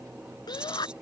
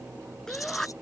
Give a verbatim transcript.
(no speech)